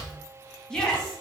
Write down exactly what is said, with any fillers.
Yes!